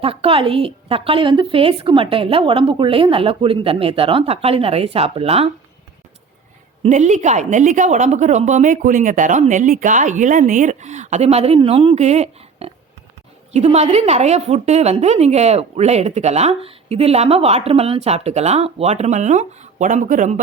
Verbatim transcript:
தக்காளி தக்காளி வந்து ஃபேஸ்க்கு மட்டும் இல்லை, உடம்புக்குள்ளேயும் நல்ல கூலிங் தன்மையை தரும். தக்காளி நிறைய சாப்பிட்லாம். நெல்லிக்காய் நெல்லிக்காய் உடம்புக்கு ரொம்பவுமே கூலிங்கை தரும். நெல்லிக்காய், இளநீர், அதே மாதிரி நொங்கு, இது மாதிரி நிறைய ஃபுட்டு வந்து நீங்கள் உள்ளே எடுத்துக்கலாம். இது இல்லாமல் வாட்டர் மெலன் சாப்பிட்டுக்கலாம். வாட்டர் மெலனும் உடம்புக்கு ரொம்ப